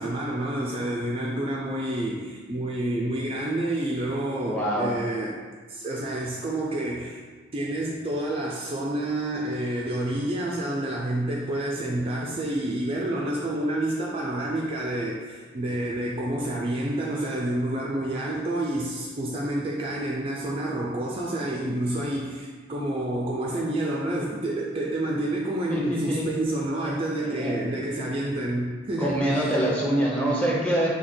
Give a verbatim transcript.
mano, ¿no? O sea, desde una altura muy, muy, muy grande y luego, Wow. eh, o sea, es como que tienes toda la zona eh, de orilla, o sea, donde la gente puede sentarse y, y verlo, ¿no? Es como una vista panorámica de, de, de cómo se avientan, o sea, desde un lugar muy alto y justamente caen en una zona rocosa, o sea, incluso hay como, como ese miedo, ¿no? Es- Te, te- te mantiene como Sí, en sí, sí. suspenso, ¿no? Antes de que, Eh, de que se avienten. con menos de las uñas, ¿no? O sea, que